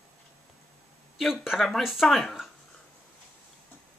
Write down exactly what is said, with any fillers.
You put out my fire!